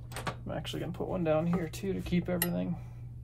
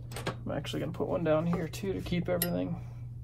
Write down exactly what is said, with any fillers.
I'm actually gonna put one down here too to keep everything